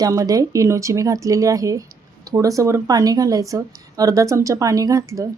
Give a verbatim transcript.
त्यामध्ये इनोची मी घातलेली आहे. थोडंसं वरून पाणी घालायचं, अर्धा चमचा पाणी घातलं